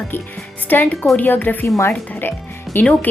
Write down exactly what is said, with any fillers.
Stunt choreography ಮಾಡಿದ್ದಾರೆ. ಇನ್ನು